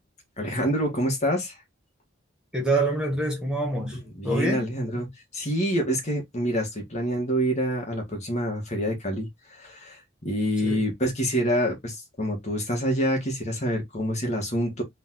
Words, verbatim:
Alejandro, ¿cómo estás? ¿Qué tal, hombre Andrés? ¿Cómo vamos? ¿Todo Bien, bien? Alejandro. Sí, yo- es que, mira, estoy planeando ir a, a la próxima Feria de Cali y Sí. pues quisiera, pues como tú estás allá, quisiera saber cómo es el asunto.